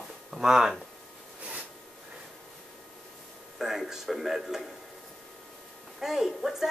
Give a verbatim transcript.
Come on. Thanks for meddling. Hey, what's that?